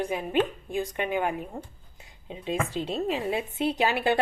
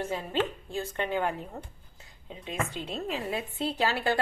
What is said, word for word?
N भी use करने वाली हूँ today's reading. And let's see क्या निकल